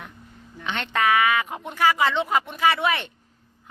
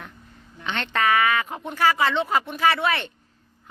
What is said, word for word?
เอาให้ตาขอบคุณค่าก่อนลูกขอบคุณค่าด้วย